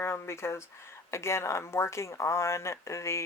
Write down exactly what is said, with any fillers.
because again I'm working on the